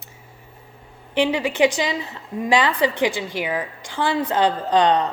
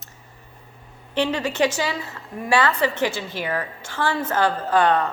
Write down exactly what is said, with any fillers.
Into the kitchen, massive kitchen here, tons of uh,